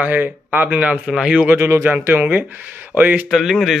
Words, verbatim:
है, आपने नाम सुना ही होगा जो लोग जानते होंगे। और ये स्टर्लिंग